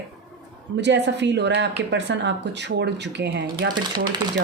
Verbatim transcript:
मुझे ऐसा फील हो रहा है आपके पर्सन आपको छोड़ चुके हैं या फिर छोड़ के जा